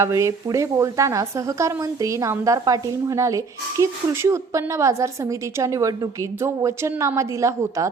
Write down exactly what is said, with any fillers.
यावेळी पुढे बोलताना सहकार मंत्री नामदार पाटील म्हणाले की कृषी उत्पन्न बाजार समितीच्या निवडणुकीत जो वचननामा दिला होता